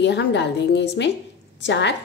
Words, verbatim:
ये हम डाल देंगे इसमें चार